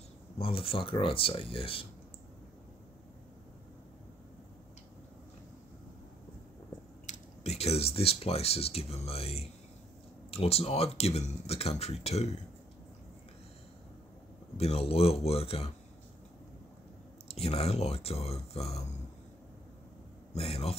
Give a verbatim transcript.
Motherfucker, I'd say yes. Because this place has given me, well, it's, I've given the country too. I've been a loyal worker, you know, like I've, um, man, I've